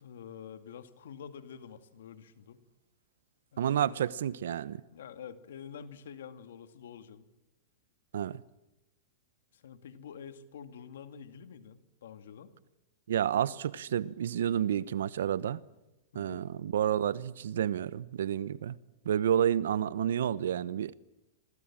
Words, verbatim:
Ee, biraz kurulatabilirdim aslında, öyle düşündüm. Ama yani, ne yapacaksın ki yani? Yani evet, elinden bir şey gelmez, orası doğru canım. Evet. Sen peki bu e-spor durumlarına ilgili miydin daha önceden? Ya az çok işte izliyordum bir iki maç arada. Ee, Evet. Bu aralar hiç izlemiyorum dediğim gibi. Böyle bir olayın anlatman iyi oldu yani. Bir